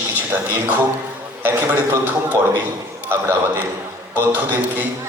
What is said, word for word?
কিছুটা দীর্ঘ। একেবারে প্রথম পর্বে আমরা আমাদের বন্ধুদেরকে